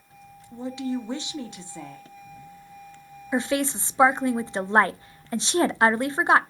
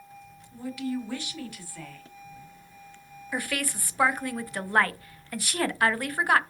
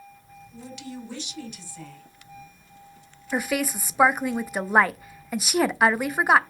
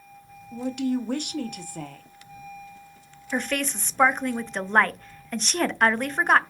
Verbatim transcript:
What do you wish me to say? Her face was sparkling with delight, and she had utterly forgotten